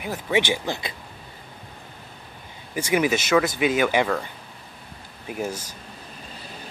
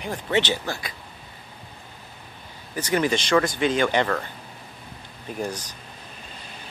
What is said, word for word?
Hey, with Bridget, look. This is going to be the shortest video ever, because